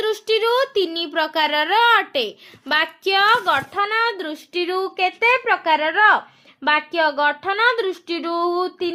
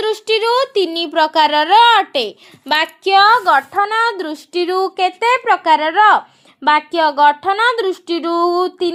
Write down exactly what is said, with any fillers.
दृष्टिरु तीन प्रकारर अटे। वाक्य गठन दृष्टिरु केते प्रकारर वाक्य गठन दृष्टिरु